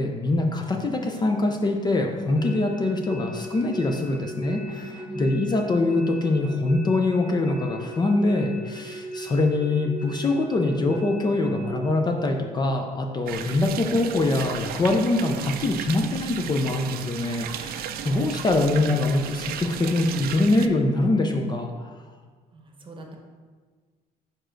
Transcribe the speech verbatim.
みんな形だけ参加していて、本気でやっている人が少ない気がするんですね。で、いざという時に本当に動けるのかが不安で、それに部署ごとに情報共有がバラバラだったりとか、あと連絡方法や役割分担もはっきり決まってないところもあるんですよね。どうしたらみんながもっと積極的に取り組めるようになるんでしょうか。そうだった。